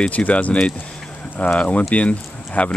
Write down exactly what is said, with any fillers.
two thousand eight uh, Olympian, having